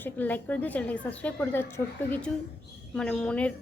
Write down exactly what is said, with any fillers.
Like করে দিও, চ্যানেলটাকে সাবস্ক্রাইব করে দাও। ছোট্ট কিছু মানে মনের